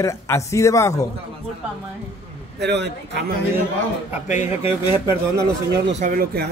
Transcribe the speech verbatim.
Así debajo. Pero, jamás, a que yo que se perdona, los señores no saben lo que hacen.